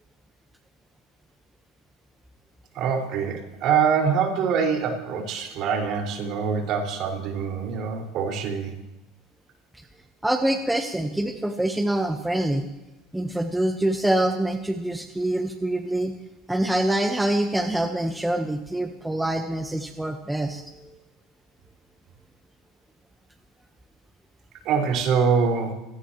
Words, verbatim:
Okay. And how do I approach clients, you know, without sounding, you know, pushy? A great question. Keep it professional and friendly. Introduce yourself, mention your skills briefly, and highlight how you can help ensure the clear, polite message work best. Okay, so